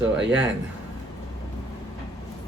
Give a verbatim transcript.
So, ayan.